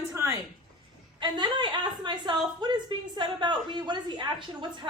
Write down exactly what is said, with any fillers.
time. And then I asked myself, what is being said about we? What is the action? What's happening?